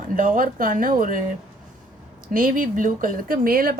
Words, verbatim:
டார்க்கான ஒரு navy blue கலருக்கு மேலே